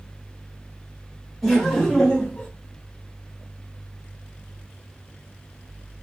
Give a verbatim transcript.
(no speech)